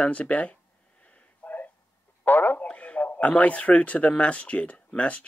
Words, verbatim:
Zanzibar? Pardon? Am I through to the masjid? Masjid.